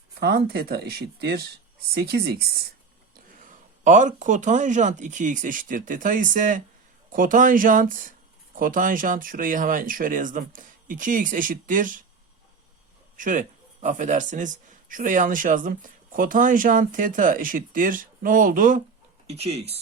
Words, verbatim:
tan teta eşittir sekiz x. Ark kotanjant iki x eşittir teta ise kotanjant kotanjant şurayı hemen şöyle yazdım. iki x eşittir. Şöyle affedersiniz. Şurayı yanlış yazdım. Kotanjant teta eşittir. Ne oldu? iki x.